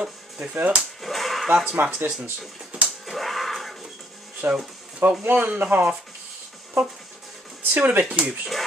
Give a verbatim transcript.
Bit further. That's max distance. So about one and a half, two and a bit cubes.